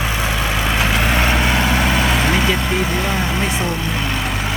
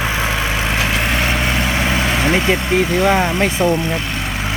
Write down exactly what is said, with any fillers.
อันนี้เจ็ดปีถือว่าไม่โทรมครับ